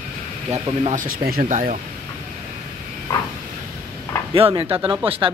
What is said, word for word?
Kaya po may mga suspension tayo. Yun, may nagtatanong po,